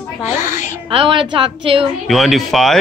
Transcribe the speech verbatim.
Five? I want to talk to. You want to do five?